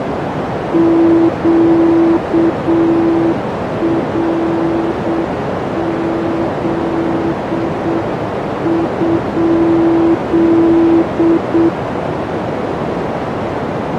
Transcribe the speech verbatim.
(no speech)